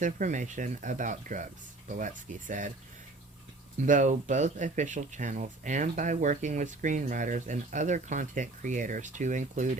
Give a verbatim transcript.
information about drugs, Beletsky said, though both official channels and by working with screenwriters and other content creators to include